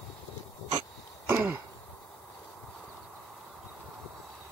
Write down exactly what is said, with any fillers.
(no speech)